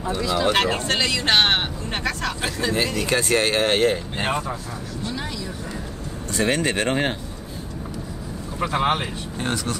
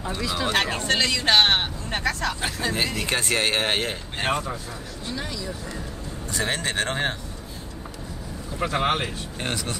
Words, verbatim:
¿Has visto? Aquí solo hay una, una casa. Ni casi hay, hay, hay. Mira otra, ¿sabes? Una y otra. ¿Se vende, pero mira? Cómprate la Alex.